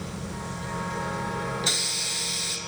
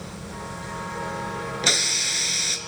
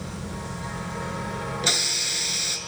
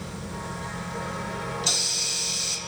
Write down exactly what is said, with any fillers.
(no speech)